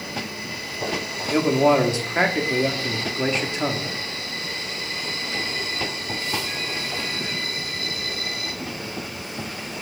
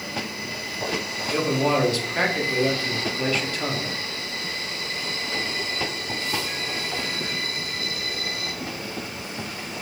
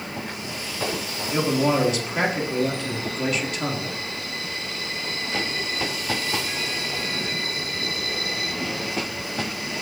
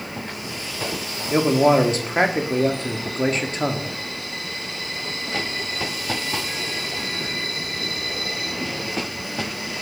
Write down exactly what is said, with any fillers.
The open water was practically up to the glacier tongue.